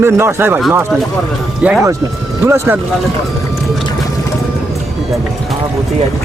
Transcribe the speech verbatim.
Norse নাই ভাই, Norse নাই, দুলাস না